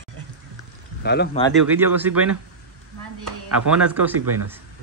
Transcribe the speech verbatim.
હાલો મહાદેવ કહી દો કૌશિકભાઈ ને આ ફોન જ કૌશિકભાઈ નો છે.